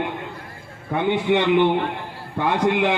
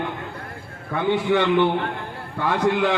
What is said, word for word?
కమిషనర్లు, తహసీల్దార్